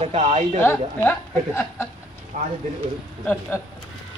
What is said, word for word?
ആദ്യത്തിന് ഒരു